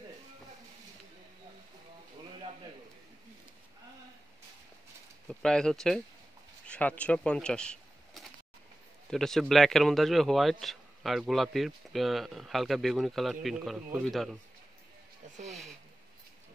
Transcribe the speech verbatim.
তো প্রাইস হচ্ছে সাতশো পঞ্চাশ। তো এটা হচ্ছে ব্ল্যাকের মধ্যে আসবে, হোয়াইট আর গোলাপির হালকা বেগুনি কালার প্রিন্ট করা, খুবই দারুণ।